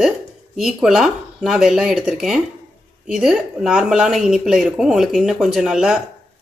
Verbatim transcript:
ஈக்குவலாக நான் வெல்லம் எடுத்திருக்கேன். இது நார்மலான இனிப்பில் இருக்கும். உங்களுக்கு இன்னும் கொஞ்சம் நல்லா